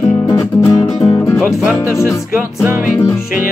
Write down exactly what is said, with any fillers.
Otwarte wszystko, co mi się nie